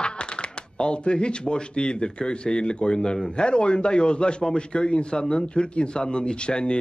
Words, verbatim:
Altı hiç boş değildir köy seyirlik oyunlarının. Her oyunda yozlaşmamış köy insanının, Türk insanının içtenliği